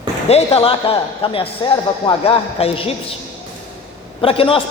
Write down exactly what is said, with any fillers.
Deita lá com a, com a minha serva, com Agar, com a egípcia, para que nós